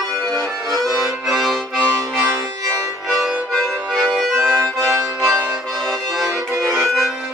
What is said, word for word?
(no speech)